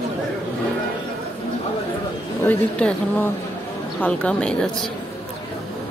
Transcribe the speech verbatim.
ওই দিকটা এখনো হালকা মেঘ আছে।